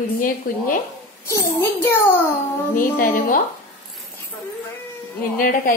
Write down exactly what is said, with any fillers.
കുഞ്ഞെ കുഞ്ഞെ നീ തരുമോ? നിന്നയുടെ കൈ